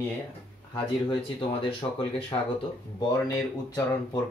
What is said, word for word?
নিয়ে হাজির হয়েছি তোমাদের সকলকে স্বাগত। বর্ণের উচ্চারণ পর্ব